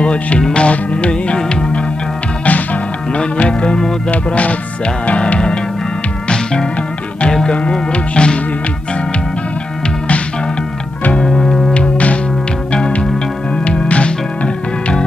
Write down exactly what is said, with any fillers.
Очень модный, но некому добраться и некому вручить.